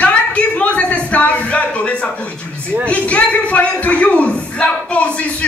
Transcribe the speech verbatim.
God gave Moses the staff. Il lui a donné ça pour utiliser. He gave him for him to use. La position.